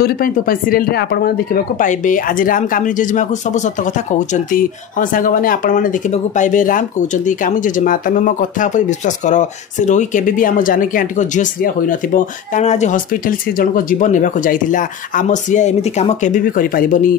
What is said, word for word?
तोपाई serial रे आपण माने देखिबा को पाइबे आज राम कामिनी जेजेमा को सब सत कथा कहउचंती। हां सांग माने आपण माने देखिबा को पाइबे राम कहउचंती कामिनी जेजेमा तमे मो कथा ऊपर विश्वास करो से रोही केबे भी आम जानकी आंटी को झियो श्रिया होई नथिबो कारण आज हॉस्पिटल से जन को जीवन नेबा को जाइतिला आम श्रिया एमिति काम केबे भी करि पारिबोनी